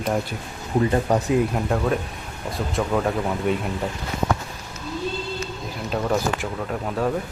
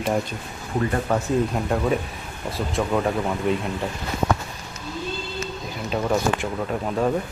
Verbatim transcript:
এটা আছে ফুলটার পাশে এইখানটা করে অশোক চক্রটাকে বাঁধবে, এইখানটায় এইখানটা করে অশোক চক্রটা বাঁধা হবে।